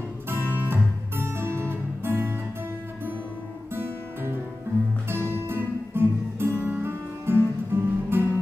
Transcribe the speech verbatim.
(no speech)